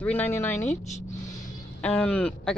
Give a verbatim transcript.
three ninety-nine each. Um, I